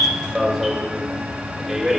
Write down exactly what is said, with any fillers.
So, so okay, very